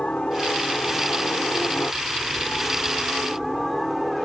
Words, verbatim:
(no speech)